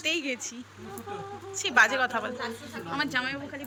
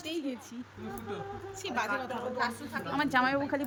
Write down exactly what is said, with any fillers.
ঘুরতেই গেছি। সে বাজে কথা বলতে, আমার জামাইবাবু খালি